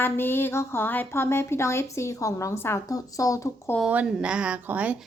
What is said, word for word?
อันนี้ก็ขอให้พ่อแม่พี่น้อง เอฟ ซี ของน้องสาวโซทุกคนนะคะขอให้